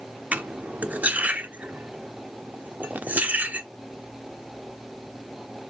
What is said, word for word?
(no speech)